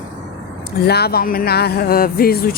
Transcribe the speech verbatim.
Là waren wir nach äh, Vesu